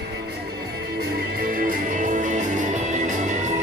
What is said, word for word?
(no speech)